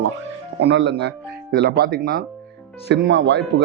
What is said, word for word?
ஒன்றும் இல்லைங்க, இதில் பார்த்தீங்கன்னா சினிமா வாய்ப்புகள்